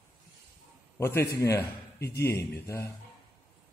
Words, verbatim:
вот этими идеями, да,